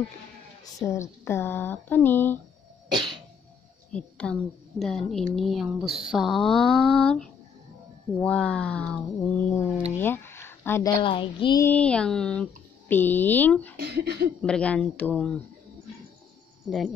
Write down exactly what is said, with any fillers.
serta apa nih, hitam, dan ini yang besar, wow, ungu ya. Ada lagi yang pink bergantung, dan